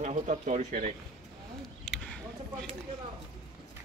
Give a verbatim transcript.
Rotatório, xereque.